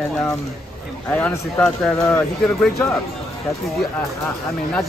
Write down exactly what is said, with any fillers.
And um, I honestly thought that uh, he did a great job. I, think he, I, I, I mean, not